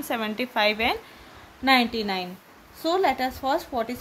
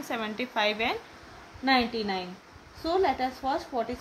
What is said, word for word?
seventy-five and ninety-nine. So let us first what is